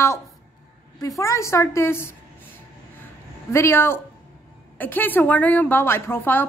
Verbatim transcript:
Now, before I start this video, in case you're wondering about my profile